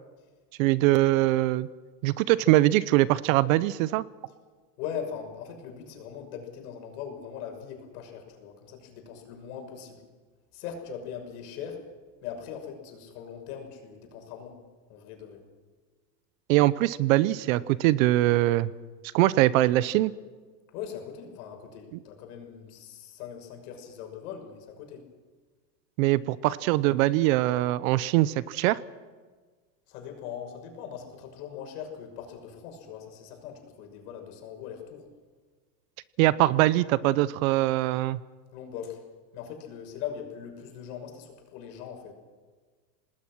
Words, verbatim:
Celui de du coup, toi, tu m'avais dit que tu voulais partir à Bali, c'est ça? Ouais, enfin, en fait, le but, c'est vraiment d'habiter dans un endroit où vraiment la vie, elle coûte pas cher, tu vois. Comme ça, tu dépenses le moins possible. Certes, tu vas payer un billet cher, mais après, en fait, sur le long terme, tu dépenseras moins, en vrai de vrai. Et en plus, Bali, c'est à côté de. Parce que moi, je t'avais parlé de la Chine. Ouais, c'est à côté. Enfin, à côté. T'as quand même cinq heures, six heures de vol, mais c'est à côté. Mais pour partir de Bali euh, en Chine, ça coûte cher. Ça dépend, ça dépend. Non, ça coûtera toujours moins cher que de partir de France, tu vois. Ça, c'est certain. Tu peux trouver des vols à deux cents euros aller-retour. Et à part Bali, t'as pas d'autres. euh, Lombok. Mais en fait, le- c'est là où il y a le plus de gens. Moi, c'était surtout pour les gens, en fait.